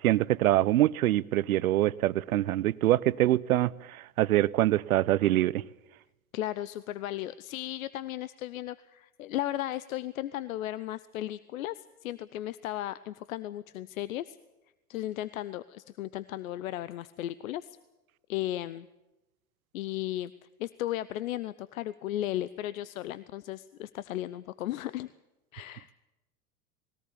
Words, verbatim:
siento que trabajo mucho y prefiero estar descansando. ¿Y tú a qué te gusta hacer cuando estás así libre? Claro, súper válido. Sí, yo también estoy viendo, la verdad estoy intentando ver más películas, siento que me estaba enfocando mucho en series, entonces intentando, estoy como intentando volver a ver más películas. Em, y estuve aprendiendo a tocar ukulele, pero yo sola, entonces está saliendo un poco mal.